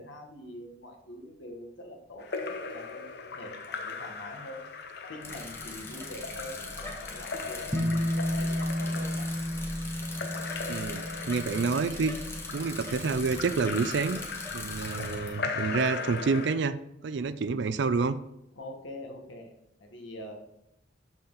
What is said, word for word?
Việt Nam thì mọi thứ đều rất là tốt, để có thể cảm thấy thoải mái hơn, tinh thần thì vui vẻ hơn. Nghe bạn nói cái muốn đi tập thể thao ghê, chắc là buổi sáng mình, mình ra phòng gym cái nha, có gì nói chuyện với bạn sau được không? Ok, ok. Thế thì ờ,